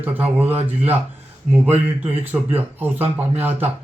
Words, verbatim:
તથા વડોદરા જિલ્લા મોબાઈલ યુનિટનો એક સભ્ય અવસાન પામ્યા હતા.